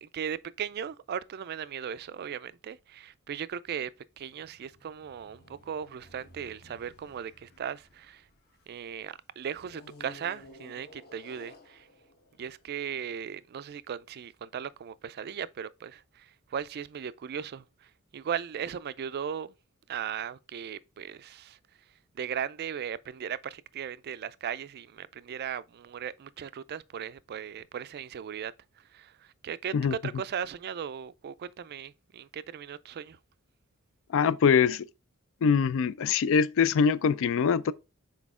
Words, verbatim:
que de pequeño, ahorita no me da miedo eso, obviamente, pero yo creo que de pequeño sí es como un poco frustrante el saber como de que estás eh, lejos de tu casa sin nadie que te ayude. Y es que no sé si, con, si contarlo como pesadilla, pero pues igual sí es medio curioso. Igual eso me ayudó a que pues de grande me aprendiera prácticamente de las calles y me aprendiera mure- muchas rutas por ese, por, por esa inseguridad. ¿Qué, qué, qué otra cosa has soñado? O, o cuéntame, ¿en qué terminó tu sueño? Ah, pues, mm, si este sueño continúa,